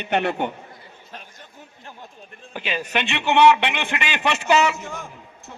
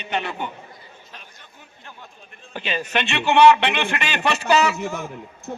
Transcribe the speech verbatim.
Taluk. Okay, Sanjeev Kumar, Bengaluru city, first call.